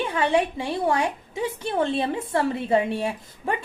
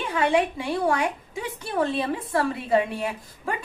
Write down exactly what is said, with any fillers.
Highlight नहीं हुआ है तो इसकी ओनली हमें समरी करनी है। बट